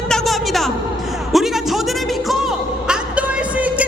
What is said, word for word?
한다고 합니다. 우리가 저들을 믿고 안도할 수 있게